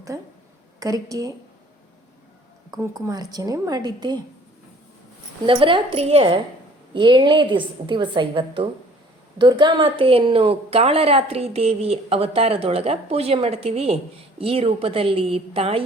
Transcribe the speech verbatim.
ಕರಿಕೆ ಕುಂಕುಮಾರ್ಚನೆ ಮಾಡಿದ್ದೆ. ನವರಾತ್ರಿಯ ಏಳನೇ ದಿವಸ ದಿವಸ ಇವತ್ತು ದುರ್ಗಾಮಾತೆಯನ್ನು ಕಾಳರಾತ್ರಿ ದೇವಿ ಅವತಾರದೊಳಗೆ ಪೂಜೆ ಮಾಡ್ತೀವಿ. ಈ ರೂಪದಲ್ಲಿ ತಾಯಿ